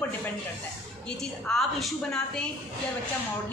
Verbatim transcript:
पर डिपेंड करता है। ये चीज़ आप इशू बनाते हैं या बच्चा मॉडलिंग